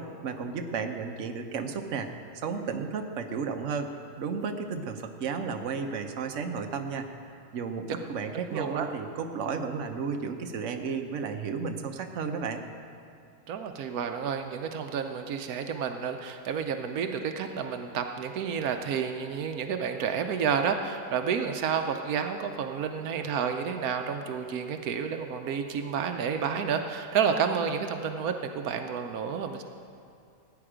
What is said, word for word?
mà còn giúp bạn nhận diện được cảm xúc nè, sống tỉnh thức và chủ động hơn, đúng với cái tinh thần Phật giáo là quay về soi sáng nội tâm nha. Dù mục đích Chắc của bạn khác chắn nhau luôn á, đó. thì cốt lõi vẫn là nuôi dưỡng cái sự an yên với lại hiểu mình sâu sắc hơn đó bạn. Rất là tuyệt vời bạn ơi, những cái thông tin bạn chia sẻ cho mình nên để bây giờ mình biết được cái cách là mình tập những cái như là thiền như như những cái bạn trẻ bây giờ đó, rồi biết làm sao Phật giáo có phần linh hay thờ như thế nào trong chùa chiền cái kiểu để mà còn đi chiêm bái lễ bái nữa. Rất là cảm ơn những cái thông tin hữu ích này của bạn một lần nữa và mình